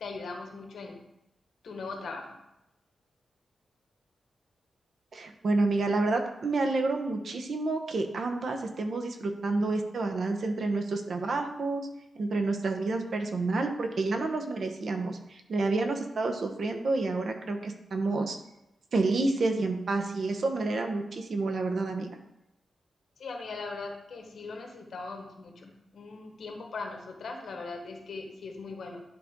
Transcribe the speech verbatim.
te ayudamos mucho en tu nuevo trabajo. Bueno, amiga, la verdad me alegro muchísimo que ambas estemos disfrutando este balance entre nuestros trabajos, entre nuestras vidas personal, porque ya no nos merecíamos. Le habíamos estado sufriendo y ahora creo que estamos felices y en paz y eso me alegra muchísimo, la verdad, amiga. Sí, amiga, la verdad que sí lo necesitábamos mucho. Un tiempo para nosotras, la verdad es que sí es muy bueno.